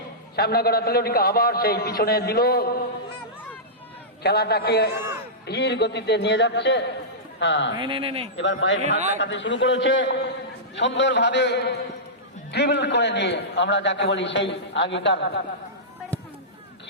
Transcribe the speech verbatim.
সামনে গড়াতে ওটিকে আবার সেই পিছনে দিল, খেলাটাকে ধীর গতিতে নিয়ে যাচ্ছে। হ্যাঁ, এবার পায়ে ফাঁক দেখাতে শুরু করেছে, সুন্দরভাবে ড্রিবল করে নিয়ে আমরা যাকে বলি সেই আগেকার